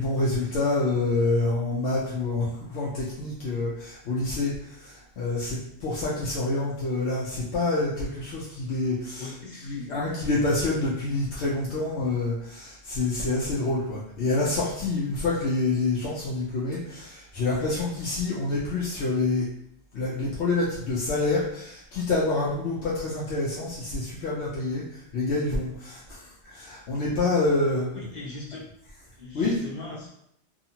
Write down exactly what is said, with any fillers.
bons résultats euh, en maths ou en, ou en technique euh, au lycée. Euh, c'est pour ça qu'ils s'orientent euh, là. C'est pas euh, quelque chose qui les, qui, hein, qui les passionne depuis très longtemps. Euh, c'est, c'est assez drôle, quoi. Et à la sortie, une fois que les, les gens sont diplômés, j'ai l'impression qu'ici, on est plus sur les, la, les problématiques de salaire, quitte à avoir un boulot pas très intéressant, si c'est super bien payé, les gars, ils vont. On n'est pas... Euh... Oui, et justement, justement oui